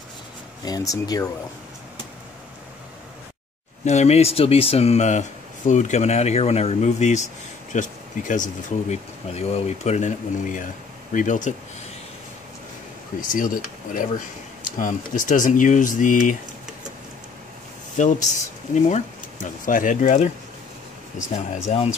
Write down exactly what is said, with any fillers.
and some gear oil. Now there may still be some uh, fluid coming out of here when I remove these, just because of the fluid we, or the oil we put in it when we uh, rebuilt it, pre-sealed it, whatever. Um, this doesn't use the Phillips anymore, or the flathead rather. This now has Allen